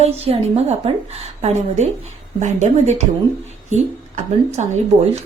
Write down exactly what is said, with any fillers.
आणि मग आपण पाण्यामध्ये भांड्यामध्ये ठेवून ही आपण चांगली बॉईल